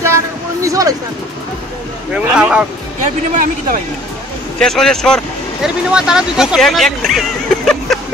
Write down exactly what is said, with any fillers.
এর বিনিময়ে আমি কি দাবাই শেষ কর শেষ কর এর বিনিময়ে তারা দুইটা